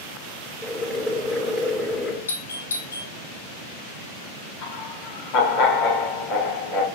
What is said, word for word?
(no speech)